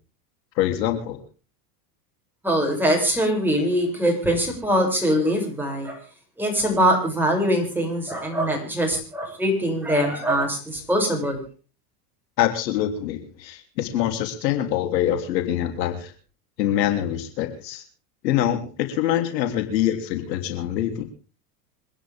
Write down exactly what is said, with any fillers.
for example. Oh, that's a really good principle to live by. It's about valuing things and not just treating them as disposable. Absolutely. It's more sustainable way of looking at life in many respects. You know, it reminds me of a idea of intentional living.